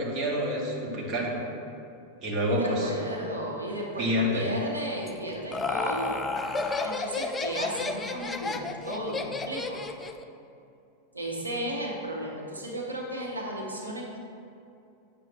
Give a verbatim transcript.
que quiero es duplicar y luego pues pierde. Ah. Entonces queda así como que todo incompleto. Ese es el problema. Entonces yo creo que las adicciones